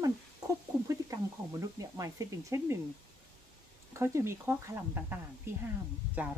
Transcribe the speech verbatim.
มันควบคุมพฤติกรรมของมนุษย์เนี่ยหมายเซตอย่างเช่นหนึ่งเขาจะมีข้อคลำต่างๆที่ห้ามจา